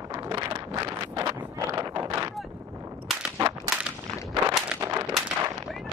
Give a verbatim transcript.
(no speech)